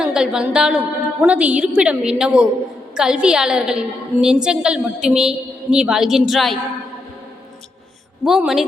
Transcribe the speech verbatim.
துன்பங்கள் வந்தாலும் உனது இருப்பிடம் என்னவோ கல்வியாளர்களின் நெஞ்சங்கள் மட்டுமே நீ வாழ்கின்றாய். ஓ மனித